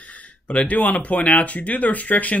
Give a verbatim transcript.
But I do want to point out, you do the restrictions